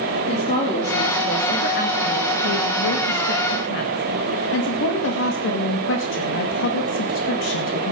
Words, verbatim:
These followers used whatever attributes gave great respect to cats, and supported the hospital in question by public subscription to